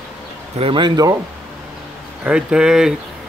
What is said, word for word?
Tremendo. Este